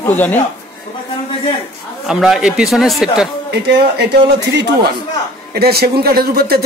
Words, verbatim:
একটু জানি আমরা এই পিছনের সেটটা, এটা এটা হলো থ্রি টু ওয়ান, এটা সেগুন কাঠের উপর